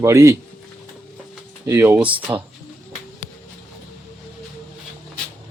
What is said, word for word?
বাড়ি এই অবস্থা।